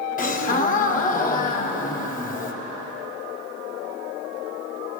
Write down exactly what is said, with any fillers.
(no speech)